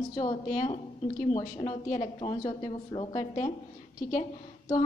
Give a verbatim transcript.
जो होते हैं उनकी मोशन होती है, इलेक्ट्रॉन्स जो होते हैं वो फ्लो करते हैं, ठीक है। तो